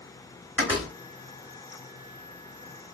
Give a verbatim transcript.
(no speech)